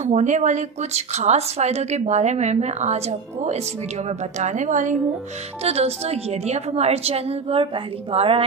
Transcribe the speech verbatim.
होने वाले कुछ खास फायदों के बारे में मैं आज आपको इस वीडियो में बताने वाली हूँ। तो दोस्तों, यदि आप हमारे चैनल पर पहली बार आए